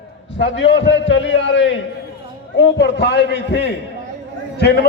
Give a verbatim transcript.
सदियों से चली आ रही कुप्रथाएं भी थी जिनमें